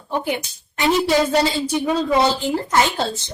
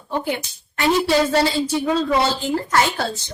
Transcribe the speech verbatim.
Okay, and he plays an integral role in Thai culture.